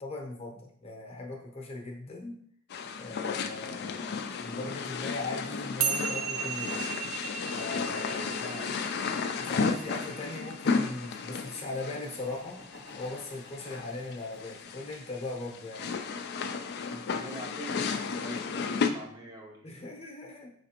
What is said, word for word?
طبقي المفضل يعني أحب آكل كشري جدًا آآ لدرجة إن هي عندي إن أنا ممكن آكله كل يوم آآ ف مش عندي أكل تاني ممكن بس مش على بالي بصراحة، هو بس الكشري حاليًا اللي على بالي، قُل لي أنت بقى برضه يعني. أنت جوعتني، أنت جوعتني بالفول والطعمية وال